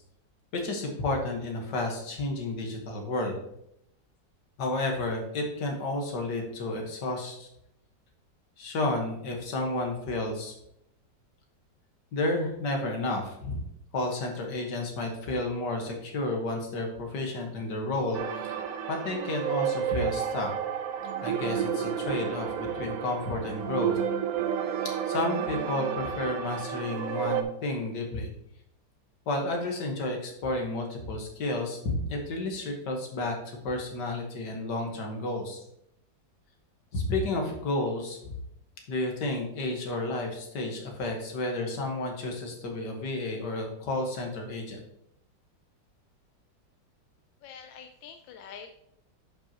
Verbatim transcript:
which is important in a fast changing digital world. However, it can also lead to exhaustion if someone feels they're never enough. Call center agents might feel more secure once they're proficient in their role, but they can also feel stuck. I guess it's a trade off between comfort and growth. Some people prefer mastering one thing deeply, while others enjoy exploring multiple skills. It really circles back to personality and long term goals. Speaking of goals, do you think age or life stage affects whether someone chooses to be a V A or a call center agent? Well, I think life